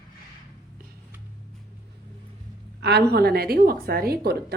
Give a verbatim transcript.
ఆల్మహోల్ అనేది ఒకసారి కొలుద్దాం.